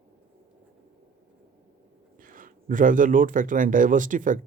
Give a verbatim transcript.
drive the load factor and diversity factor